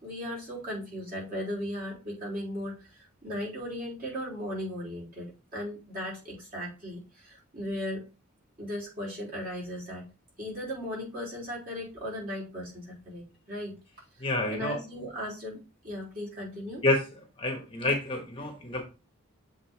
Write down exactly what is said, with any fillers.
We are so confused at whether we are becoming more night oriented or morning oriented, and that's exactly where this question arises, that either the morning persons are correct or the night persons are correct, right? Yeah, you And know, as you asked him, yeah, please continue. yes, I like uh, you know in the